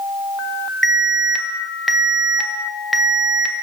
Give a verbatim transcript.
(no speech)